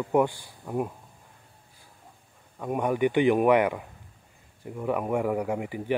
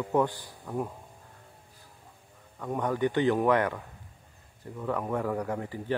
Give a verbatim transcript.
Tapos ang ang mahal dito yung wire. Siguro ang wire na gagamitin dyan.